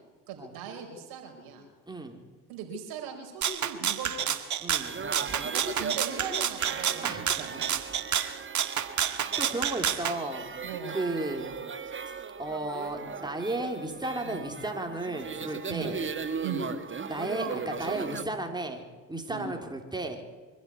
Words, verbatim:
그러니까 나의 윗사람이야. 응. 근데 윗사람이 소리를 안 걸어. 응. 또 그런 거 있어. 네. 그 어, 나의 윗사람의 윗사람을 부를 때, 나의, 그러니까 나의 윗사람의 윗사람을 부를 때,